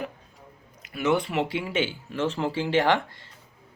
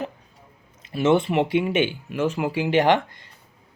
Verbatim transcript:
no smoking day no smoking day हा